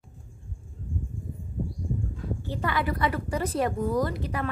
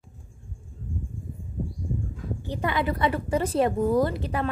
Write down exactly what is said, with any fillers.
Kita aduk-aduk terus ya bun. Kita